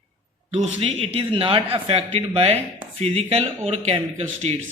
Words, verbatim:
दूसरी, it is not affected by physical और chemical states.